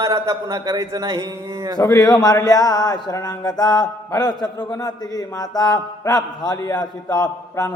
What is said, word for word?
आता पुन्हा करायचं नाही. सुग्रीव मारल्या शरणांगता भरत शत्रुघ्न तिघी माता प्राप्त झाली सीता प्राण